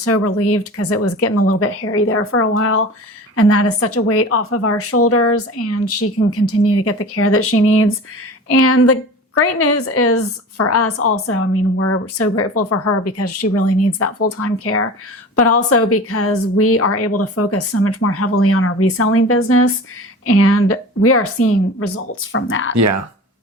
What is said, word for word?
so relieved because it was getting a little bit hairy there for a while. And that is such a weight off of our shoulders, and she can continue to get the care that she needs. And the great news is for us also, I mean, we're so grateful for her because she really needs that full-time care, but also because we are able to focus so much more heavily on our reselling business, and we are seeing results from that. Yeah.